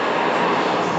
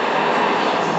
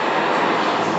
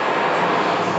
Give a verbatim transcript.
(no speech)